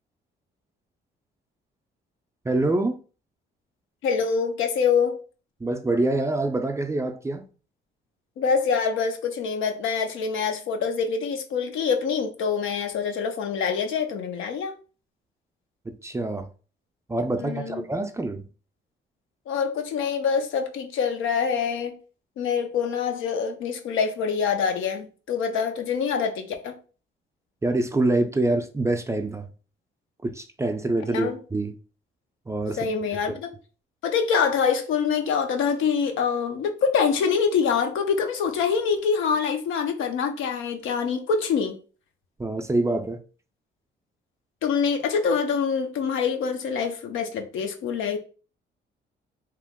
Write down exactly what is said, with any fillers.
Hello. Hello. कैसे हो? बस बढ़िया यार, आज बता कैसे याद किया। बस यार, बस कुछ नहीं। मैं मैं एक्चुअली मैं आज फोटोज देख रही थी स्कूल की अपनी, तो मैं सोचा चलो फोन मिला लिया जाए, तो मैंने मिला लिया। अच्छा, और बता क्या चल हम्म। रहा है आजकल। और कुछ नहीं, बस सब ठीक चल रहा है। मेरे को ना आज अपनी स्कूल लाइफ बड़ी याद आ रही है। तू बता, तुझे नहीं याद आती क्या? यार स्कूल लाइफ तो यार बेस्ट टाइम था। कुछ टेंशन वेंशन नहीं यार होती थी और सब। सही में यार, मतलब पता है क्या था स्कूल में? क्या होता था कि अ, मतलब कोई टेंशन ही नहीं थी यार। कभी कभी सोचा ही नहीं कि हाँ लाइफ में आगे करना क्या है क्या नहीं, कुछ नहीं। हाँ सही बात है। तुमने अच्छा, तो तुम तुम्हारी कौन सी लाइफ बेस्ट लगती है, स्कूल लाइफ?